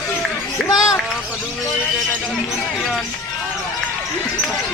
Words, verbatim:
Di ba? Paduwi kita dalam